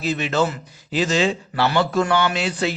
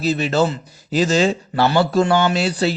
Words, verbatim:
ஆகிவிடும். இது நமக்கு நாமே செய்யும்